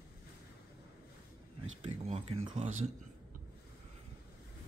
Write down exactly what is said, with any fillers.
Nice big walk-in closet.